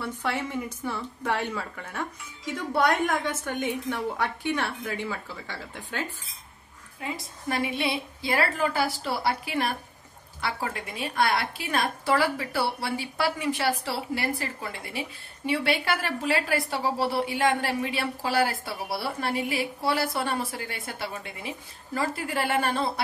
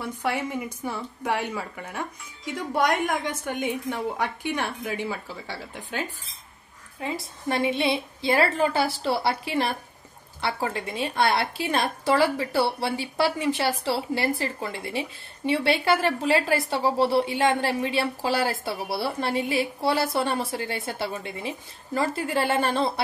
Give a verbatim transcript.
ಒಂದು five minutes ನ boil ಮಾಡ್ಕೊಳ್ಳೋಣ. ಇದು ಬಾಯ್ಲ್ ಆಗೋಷ್ಟರಲ್ಲಿ ನಾವು ಅಕ್ಕಿನ ರೆಡಿ ಮಾಡ್ಕೋಬೇಕಾಗತ್ತೆ ಫ್ರೆಂಡ್ಸ್. ಫ್ರೆಂಡ್ಸ್ ನಾನಿಲ್ಲಿ ಎರಡು ಲೋಟ ಅಷ್ಟು ಅಕ್ಕಿನ ಹಾಕೊಂಡಿದ್ದೀನಿ. ಆ ಅಕ್ಕಿನ ತೊಳೆದ್ಬಿಟ್ಟು ಒಂದ್ ಇಪ್ಪತ್ತು ನಿಮಿಷ ಅಷ್ಟು ನೆನ್ಸಿಡ್ಕೊಂಡಿದ್ದೀನಿ. ನೀವು ಬೇಕಾದ್ರೆ ಬುಲೆಟ್ ರೈಸ್ ತಗೋಬಹುದು, ಇಲ್ಲ ಅಂದ್ರೆ ಮೀಡಿಯಂ ಕೋಲಾ ರೈಸ್ ತಗೋಬಹುದು. ನಾನಿಲ್ಲಿ ಕೋಲಾ ಸೋನಾ ಮಸೂರಿ ರೈಸ್ ತಗೊಂಡಿದ್ದೀನಿ. ನೋಡ್ತಿದ್ದೀರಲ್ಲ, ನಾನು